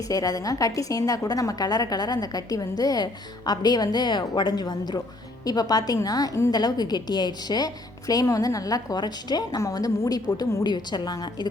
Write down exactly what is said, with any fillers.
சேராதுங்க. கட்டி சேர்ந்தால் கூட நம்ம கலர கலர அந்த கட்டி வந்து அப்படியே வந்து உடஞ்சி வந்துடும். இப்போ பார்த்திங்கன்னா இந்தளவுக்கு கெட்டியாயிடுச்சு. ஃப்ளேமை வந்து நல்லா குறைச்சிட்டு நம்ம வந்து மூடி போட்டு மூடி வச்சிடலாங்க. இது